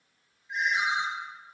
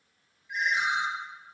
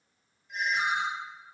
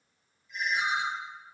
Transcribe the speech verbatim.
(no speech)